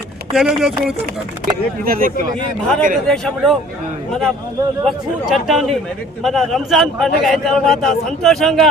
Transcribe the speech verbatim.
తెలియజేసుకుని జరుగుతుంది. భారతదేశంలో మన వక్ఫ్ చట్టాన్ని మన రంజాన్ పండుగ అయిన తర్వాత సంతోషంగా